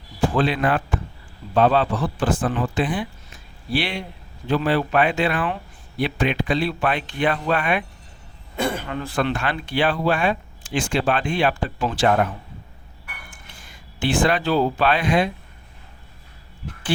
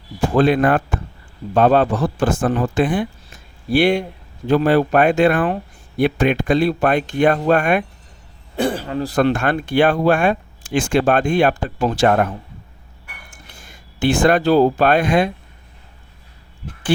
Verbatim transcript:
भोलेनाथ बाबा बहुत प्रसन्न होते हैं। ये जो मैं उपाय दे रहा हूँ ये प्रैक्टिकली उपाय किया हुआ है, अनुसंधान किया हुआ है, इसके बाद ही आप तक पहुँचा रहा हूँ। तीसरा जो उपाय है कि